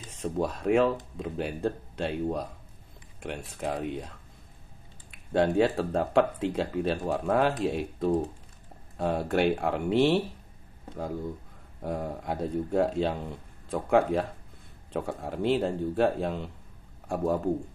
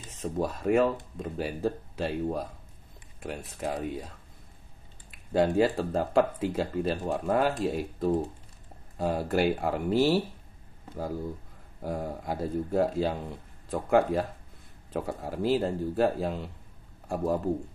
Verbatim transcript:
sebuah reel berblended Daiwa. Keren sekali ya. Dan dia terdapat tiga pilihan warna, yaitu uh, Grey Army, lalu uh, ada juga yang coklat ya, coklat Army, dan juga yang abu-abu.